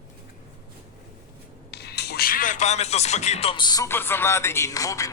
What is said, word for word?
Uživaj pametno s paketom Super za mlade in Mobi.